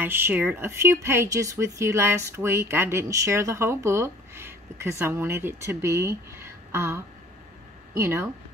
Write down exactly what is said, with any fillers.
I shared a few pages with you last week. I didn't share the whole book because I wanted it to be, uh, you know,